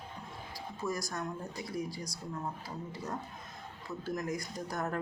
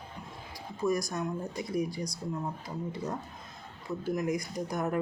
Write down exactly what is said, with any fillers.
పూజ సామాన్లు అయితే క్లీన్ చేసుకున్నాం మొత్తం నీట్గా. పొద్దున్న లేచిన తర్వాత